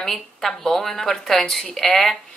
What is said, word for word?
Pra mim tá bom, o importante é